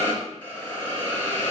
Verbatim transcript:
(no speech)